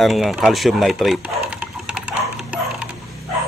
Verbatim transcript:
ang calcium nitrate.